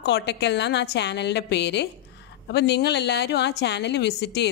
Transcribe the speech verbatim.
കോട്ടക്കൽ എന്നാണ് ആ ചാനലിൻ്റെ പേര്. അപ്പോൾ നിങ്ങളെല്ലാവരും ആ ചാനൽ വിസിറ്റ് ചെയ്ത്